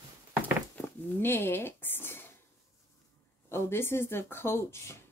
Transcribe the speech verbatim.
Next, oh, this is the Coach